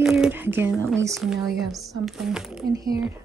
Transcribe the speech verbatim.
Again, at least you know you have something in here.